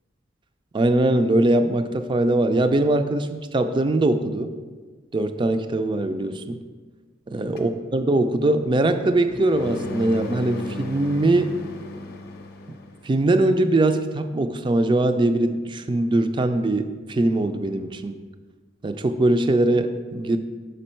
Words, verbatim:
Aynen aynen öyle yapmakta fayda var. Ya benim arkadaşım kitaplarını da okudu. Dört tane kitabı var biliyorsun. Ee, onları da okudu. Merakla bekliyorum aslında ya. Hani filmi filmden önce biraz kitap mı okusam acaba diye bile düşündürten bir film oldu benim için. Yani çok böyle şeylere gir-